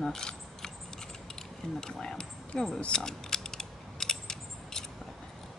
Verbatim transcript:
enough in the glam. You'll lose some.